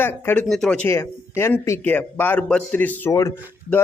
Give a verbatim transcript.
ખેડૂત મિત્રો છે એનપીકે બાર બત્રીસ સોળ દસ